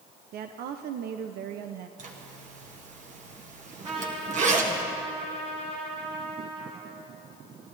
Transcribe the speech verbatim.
That often made her very unhappy.